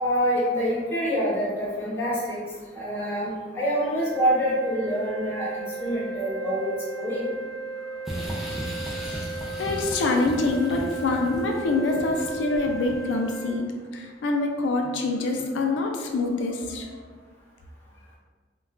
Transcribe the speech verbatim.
Uh, the Inquiry that uh, fantastics. Uh, I always wanted to learn uh, instrumental. How it's going? It's challenging but fun. My fingers are still a bit clumsy, and my chord changes are not smoothest.